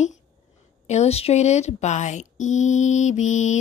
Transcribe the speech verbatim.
Illustrated by E B